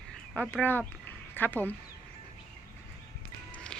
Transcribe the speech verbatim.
รอบๆครับผม